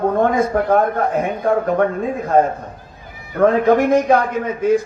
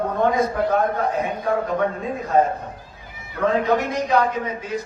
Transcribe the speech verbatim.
उन्होंने इस प्रकार का अहंकार और घमंड नहीं दिखाया था। उन्होंने कभी नहीं कहा कि मैं देश